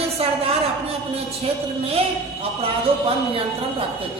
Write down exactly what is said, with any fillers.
सरदार अपने अपने क्षेत्र में अपराधों पर नियंत्रण रखते थे।